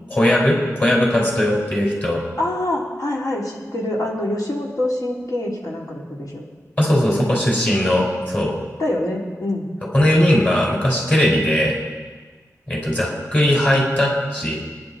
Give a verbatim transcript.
小籔小籔達豊っていう人。ああ、はいはい、知ってる。あの、吉本新喜劇かなんかの子でしょ。あ、そうそう、そこ出身の、そだよね。うん。う。このよにんが昔テレビで、えっと、ざっくりハイタッチ